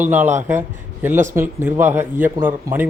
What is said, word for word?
நாளாக LS mill நிர்வாக இயக்குனர் மணி